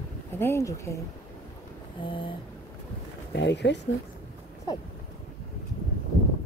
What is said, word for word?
An angel came. Uh, Merry Christmas.